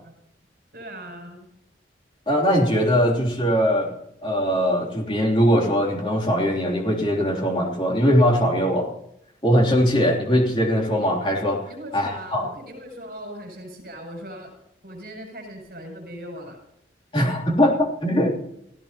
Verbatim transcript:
对啊，呃，那你觉得就是呃，就别人如果说你朋友爽约你了，你会直接跟他说吗？你说你为什么要爽约我？我很生气，你会直接跟他说吗？还是说，肯定会说哎，啊，我肯定会说哦，我很生气啊，我说我今天真太生气了，以后别约我了。